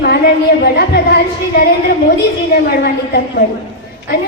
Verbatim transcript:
માનનીય વડાપ્રધાન શ્રી નરેન્દ્ર મોદીજીને મળવાની તક મળી અને